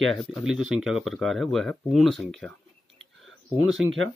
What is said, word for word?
क्या है, अगली जो संख्या का प्रकार है वह है पूर्ण संख्या। पूर्ण संख्या